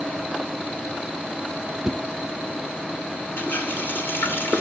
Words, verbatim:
(no speech)